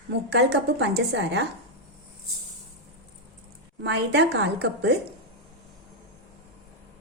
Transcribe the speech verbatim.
മുക്കാൽ കപ്പ് പഞ്ചസാര, മൈദ കാൽ കപ്പ്,